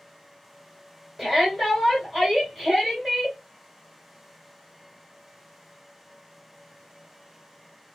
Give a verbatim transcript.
Ten dollars? Are you kidding me?